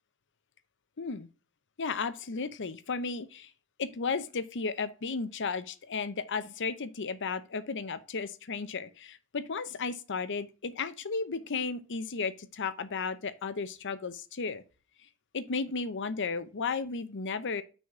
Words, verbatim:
Hmm. Yeah, absolutely. For me, it was the fear of being judged and the uncertainty about opening up to a stranger. But once I started, it actually became easier to talk about the other struggles too. It made me wonder why we've never